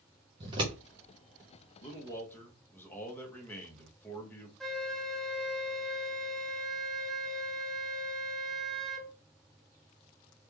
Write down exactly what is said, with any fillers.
Little Walter was all that remained of four beautiful...